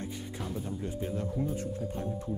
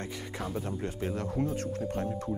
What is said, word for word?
Kampe, der bliver spillet af hundrede tusind i præmiepulje.